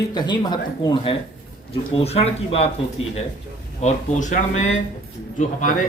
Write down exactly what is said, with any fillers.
कहीं महत्वपूर्ण है। जो पोषण की बात होती है और पोषण में जो हमारे